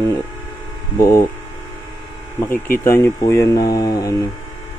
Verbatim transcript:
buo. Makikita nyo po yan na ano